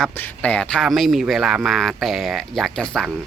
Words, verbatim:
ครับแต่ถ้าไม่มีเวลามาแต่อยากจะสั่ง